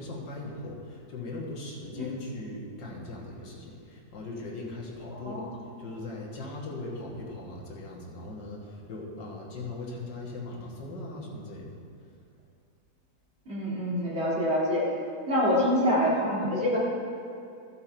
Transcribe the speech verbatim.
上班以后就没那么多时间去干这样的一个事情，然后就决定开始跑步，就是在家周围跑一跑啊，这个样子。然后呢，有啊、呃、经常会参加一些马拉松啊什么之类的。嗯嗯，了解了解。那我听起来的话，你的这个